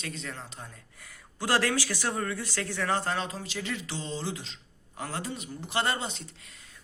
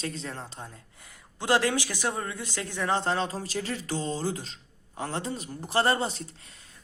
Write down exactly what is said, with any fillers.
sekiz N A tane. Bu da demiş ki sıfır virgül sekiz N A tane atom içerir. Doğrudur. Anladınız mı? Bu kadar basit.